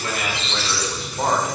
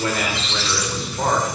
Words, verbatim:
went out whether it was sparks.